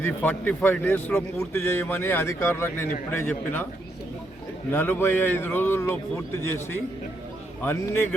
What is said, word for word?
ఇది forty five డేస్లో పూర్తి చేయమని అధికారులకు నేను ఇప్పుడే చెప్పిన. నలభై ఐదు రోజుల్లో పూర్తి చేసి అన్ని